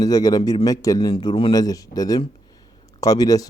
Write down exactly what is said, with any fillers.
Gelen bir Mekkeli'nin durumu nedir dedim. Kabilesi